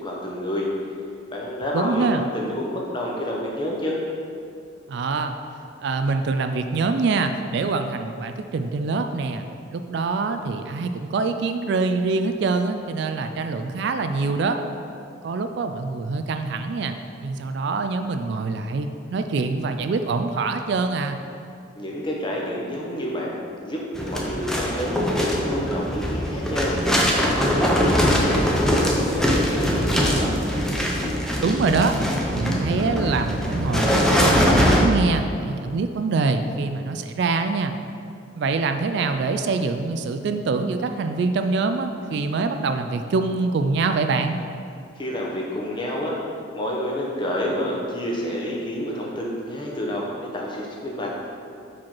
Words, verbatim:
mặt từng người. Bạn đã bao Đúng giờ ha. từng uống bất đồng cái đầu việc nhóm chưa? À, à, mình thường làm việc nhóm nha để hoàn thành một bài thuyết trình trên lớp nè. Lúc đó thì ai cũng có ý kiến riêng riêng hết trơn á, cho nên là tranh luận khá là nhiều đó. Có lúc á mọi người hơi căng thẳng nha, nhưng sau đó nhóm mình ngồi lại nói chuyện và giải quyết ổn thỏa hết trơn à. Những cái trải nghiệm giống như bạn giúp mọi người thấy được nhu cầu ý kiến khác nhau. Đúng rồi đó, mình thấy á là ngồi lắng nghe để giải quyết vấn đề khi mà nó xảy ra đó nha. Vậy làm thế nào để xây dựng sự tin tưởng giữa các thành viên trong nhóm á, khi mới bắt đầu làm việc chung cùng nhau vậy bạn? Khi làm việc cùng nhau á, mọi người nên cởi mở chia sẻ ý kiến và thông tin ngay từ đầu để tạo sự minh bạch.